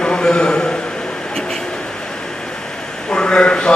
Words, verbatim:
ഒരു